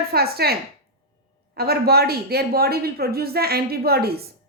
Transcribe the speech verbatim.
first time, our body, their body will produce the antibodies.